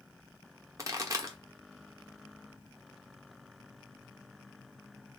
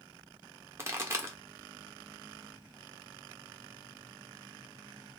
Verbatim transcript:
(no speech)